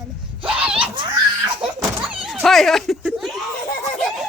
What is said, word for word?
होय होय